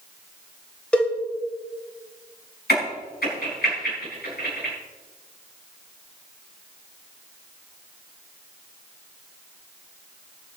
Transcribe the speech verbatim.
(no speech)